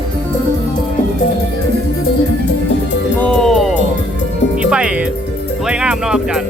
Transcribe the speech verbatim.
โอ้มีไฟสวยงามเนาะครับอาจารย์